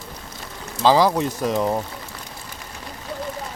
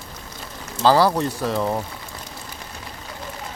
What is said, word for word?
망하고 있어요.